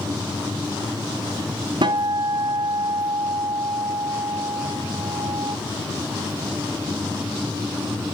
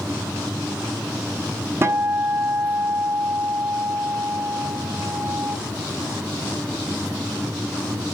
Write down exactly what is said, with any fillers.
(no speech)